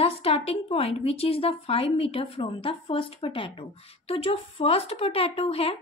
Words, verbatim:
the starting point which is the five meter from the first potato. तो जो first potato है